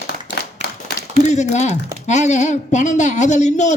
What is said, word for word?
புரியுதுங்களா? ஆக பணம் தான். அதில் இன்னொரு